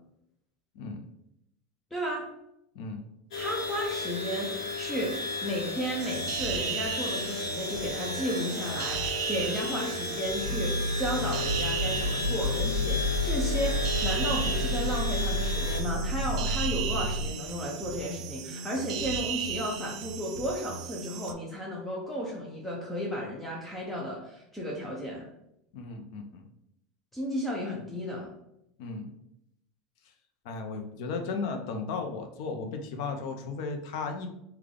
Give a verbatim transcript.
嗯。对吧？嗯。他花时间去每天每次人家做的事情，那就给他记录下来，给人家花时间去教导人家该怎么做跟写，这些难道不是在浪费他的时间吗？他要他有多少时间能用来做这件事情？而且这个东西要反复做多少次之后，你才能够构成一个可以把人家开掉的这个条件？嗯嗯嗯。经济效益很低的。嗯。哎，我觉得真的等到我做我被提拔了之后，除非他一